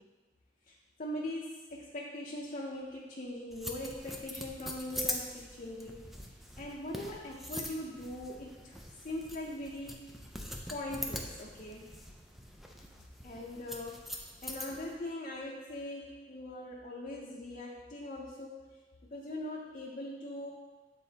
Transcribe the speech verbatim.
Somebody's expectations from you keep changing, your expectations from you that keep changing. And whatever effort you do, it seems like very pointless, okay? And uh, another thing I would say, you are always reacting also because you're not able to